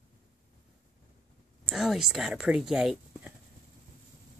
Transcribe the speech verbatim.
Oh, he's got a pretty gait.